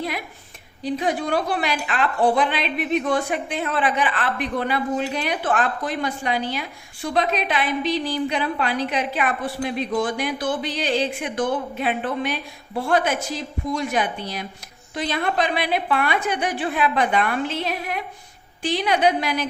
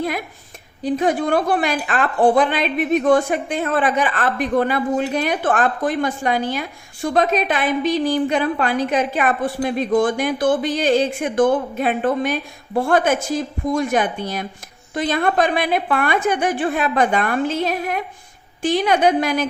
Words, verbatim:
हैं। इन खजूरों को मैं आप ओवरनाइट भी भिगो सकते हैं और अगर आप भिगोना भूल गए हैं तो आप कोई मसला नहीं है, सुबह के टाइम भी नीम गर्म पानी करके आप उसमें भिगो दें तो भी ये एक से दो घंटों में बहुत अच्छी फूल जाती हैं। तो यहाँ पर मैंने पाँच अदद जो है बादाम लिए हैं, तीन अदद मैंने